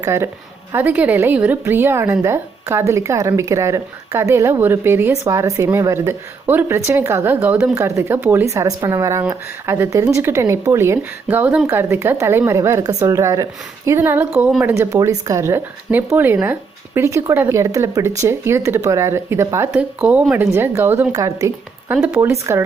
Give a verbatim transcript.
இருக்காரு. அதுக்கிடையில இவர் பிரியா ஆனந்த காதலிக்க ஆரம்பிக்கிறாரு. கதையில ஒரு பெரிய சுவாரஸ்யமே வருது. ஒரு பிரச்சனைக்காக கௌதம் கார்த்திகை போலீஸ் அரெஸ்ட் பண்ண வராங்க. அதை தெரிஞ்சுக்கிட்ட நெப்போலியன் கௌதம் கார்த்திகை தலைமறைவா இருக்க சொல்றாரு. இதனால கோவமடைஞ்ச போலீஸ்காரர் நெப்போலியனை பிடிக்கக்கூடாத இடத்துல பிடிச்சு இழுத்துட்டு போறாரு. இதை பார்த்து கோவமடைஞ்ச கௌதம் கார்த்திக் அந்த போலீஸ்காரோட